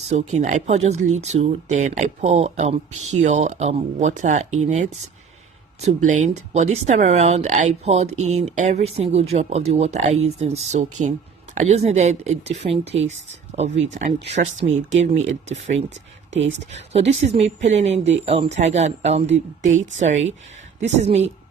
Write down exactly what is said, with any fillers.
soaking. I pour just little, then I pour um pure um water in it to blend. But this time around, I poured in every single drop of the water I used in soaking. I just needed a different taste of it, and trust me, it gave me a different taste. So this is me peeling in the um tiger um the date sorry this is me